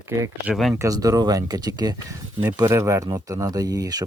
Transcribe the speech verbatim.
Як живенька, здоровенька, тільки не перевернута, треба її, щоб